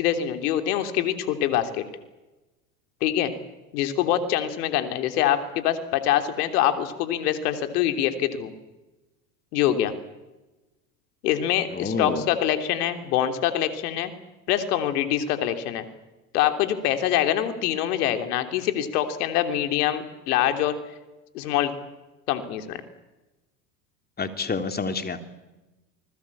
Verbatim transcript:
सिनोड ये होते हैं उसके भी छोटे बास्केट, ठीक है, जिसको बहुत चंक्स में करना है। जैसे आपके पास पचास रुपए हैं तो आप उसको भी इन्वेस्ट कर सकते हो ईटीएफ के थ्रू, जो हो गया। इसमें स्टॉक्स का कलेक्शन है, बॉन्ड्स का कलेक्शन है, प्लस कमोडिटीज का कलेक्शन है। तो आपका जो पैसा जाएगा ना वो तीनों में जाएगा, ना कि सिर्फ स्टॉक्स के अंदर, मीडियम, लार्ज और स्मॉल कंपनीज में। अच्छा, मैं समझ गया।